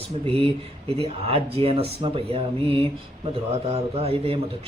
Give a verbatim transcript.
अस्मिभिः इति आज्येन स्नपयामि मधुरातारुता इति मधु